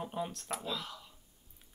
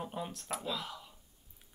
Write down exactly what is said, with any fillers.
Can't answer that one.